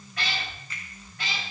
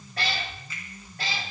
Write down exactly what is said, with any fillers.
(no speech)